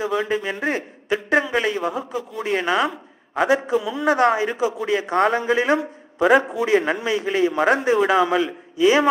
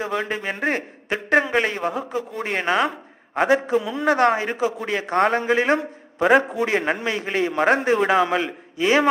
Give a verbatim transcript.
வேண்டும் என்று திட்டங்களை வகுக்கக்கூடிய நாம் அதற்கு முன்னதாக இருக்கக்கூடிய காலங்களிலும் பெறக்கூடிய நன்மைகளை மறந்து விடாமல் ஏமா